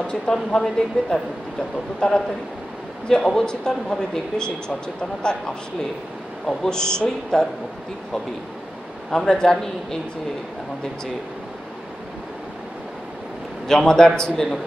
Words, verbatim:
সচেতনভাবে দেখবে তার মুক্তিটা তত তাড়াতাড়ি। যে অবচেতনভাবে দেখবে সেই সচেতনতায় আসলে অবশ্যই তার মুক্তি হবে। আমরা জানি এই যে আমাদের যে জমাদার ছিলেন